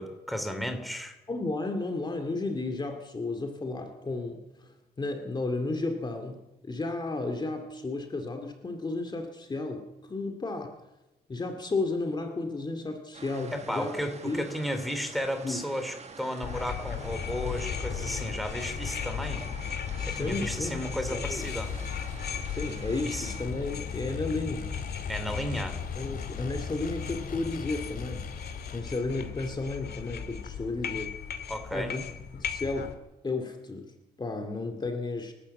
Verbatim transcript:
casamentos? Online, online, hoje em dia já há pessoas a falar com, na, na- olha, no Japão, já, já há pessoas casadas com inteligência artificial, que pá, já há pessoas a namorar com inteligência artificial, Epá, o já que eu, o que eu tinha visto era pessoas que estão a namorar com robôs e coisas assim. Já viste isso também? Eu tinha sim, visto assim sim, uma coisa parecida. sim, é isso, isso Isso também é na linha, é na linha. é, é nesta linha que eu estou a dizer também, nesta linha de pensamento também que eu te estou a dizer. Ok. A inteligência artificial é o futuro, pá, não tenhas